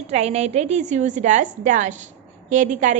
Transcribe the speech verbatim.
Trinitrate is used as dash. Here the correct